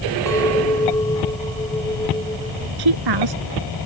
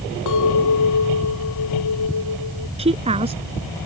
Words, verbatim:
she asked.